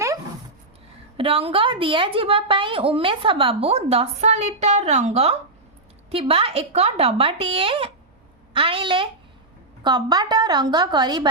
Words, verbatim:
रंग दिया जिबा पाई उमेश बाबू दस लिटर रंग थिबा एक डबाटीए आनिले। कबाट रंग करिबा